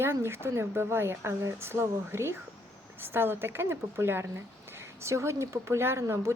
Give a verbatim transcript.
Росіян ніхто не вбиває, але слово «гріх» стало таке непопулярне. Сьогодні популярно бути